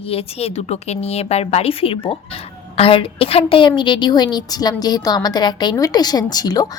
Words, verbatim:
গিয়েছে, দুটোকে নিয়ে এবার বাড়ি ফিরবো। আর এখানটায় আমি রেডি হয়ে নিচ্ছিলাম, যেহেতু আমাদের একটা ইনভিটেশন ছিল